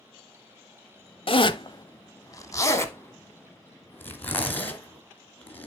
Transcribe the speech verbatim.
(no speech)